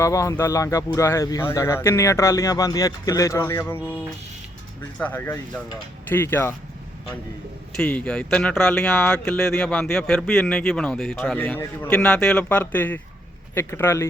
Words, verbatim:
ਵਾਵਾ ਹੁੰਦਾ, ਲਾਂਗਾ ਪੂਰਾ ਹੈਵੀ ਹੁੰਦਾਗਾ। ਕਿੰਨੀਆਂ ਟਰਾਲੀਆਂ ਬਣਦੀਆਂ ਇੱਕ ਕਿੱਲੇ ਚੋਂ? ਟਰਾਲੀਆਂ ਵਾਂਗੂ ਵਿੱਚ ਤਾਂ ਹੈਗਾ ਜੀ ਲਾਂਗਾ। ਠੀਕ ਆ, ਹਾਂਜੀ ਠੀਕ ਆ ਜੀ। ਤਿੰਨ ਟਰਾਲੀਆਂ ਕਿੱਲੇ ਦੀਆਂ ਬਣਦੀਆਂ, ਫਿਰ ਵੀ ਇੰਨੇ ਕੀ ਬਣਾਉਂਦੇ ਸੀ ਟਰਾਲੀਆਂ? ਕਿੰਨਾ ਤੇਲ ਭਰਤੇ ਸੀ ਇੱਕ ਟਰਾਲੀ?